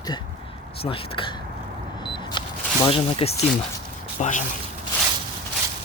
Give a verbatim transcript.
Знахідка. Бажана якась цінна. Бажана.